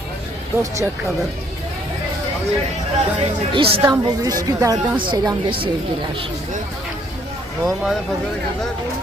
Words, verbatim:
Dostça kalın. İstanbul Üsküdar'dan selam ve sevgiler. Normalde pazara kadar